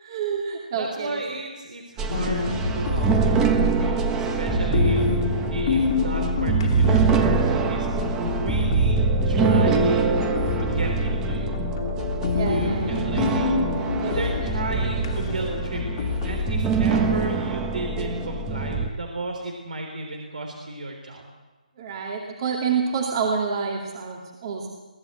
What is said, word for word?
That's Okay, why okay. it's it's hard, um, especially if if that particular person is really trying to get into you, Yeah, to yeah. get like so they're trying to guilt trip you. And if ever you didn't comply with the boss, it might even cost you your job. Right. Co- And cost our lives out also.